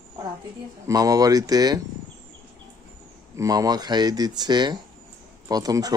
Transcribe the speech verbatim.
মামা বাড়িতে মামা খাইয়ে দিচ্ছে প্রথম